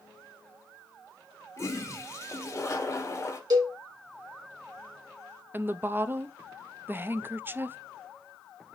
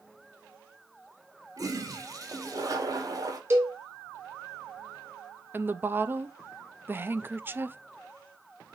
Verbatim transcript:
And the bottle, the handkerchief,